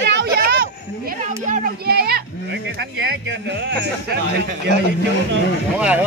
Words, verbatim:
Đâu vô. Vậy đâu vô đâu về á. Cái Khánh vé trên nữa. Giờ với chú nữa. Đúng rồi.